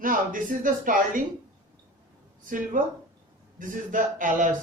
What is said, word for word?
Now this is the sterling silver, this is the alloy